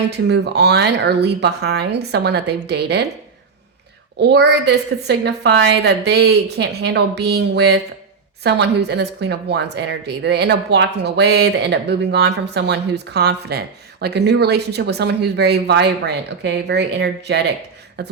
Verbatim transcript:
to move on or leave behind someone that they've dated. Or this could signify that they can't handle being with someone who's in this Queen of Wands energy. They end up walking away. They end up moving on from someone who's confident. Like a new relationship with someone who's very vibrant, okay, very energetic.